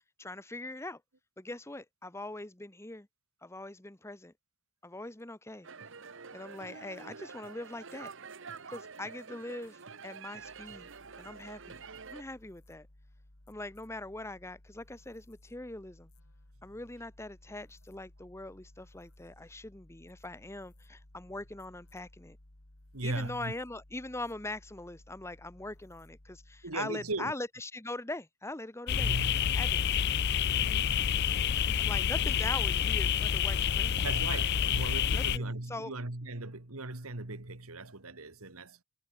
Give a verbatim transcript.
trying to figure it out. But guess what? I've always been here. I've always been present. I've always been okay. And I'm like, hey, I just want to live like that. Because I get to live at my speed. And I'm happy. I'm happy with that. I'm like, no matter what I got. Because like I said, it's materialism. I'm really not that attached to like the worldly stuff like that. I shouldn't be. And if I am, I'm working on unpacking it. Yeah. Even though I am, a, even though I'm a maximalist, I'm like, I'm working on it because yeah, I let too. I let this shit go today. I let it go today. I'm like, nothing's ours here under white supremacy. That's right. Well, you, you, understand, so, you understand the you understand the big picture. That's what that is, and that's